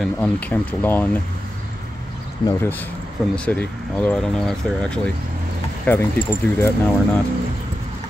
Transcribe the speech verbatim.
An unkempt lawn notice from the city, although I don't know if they're actually having people do that now or not.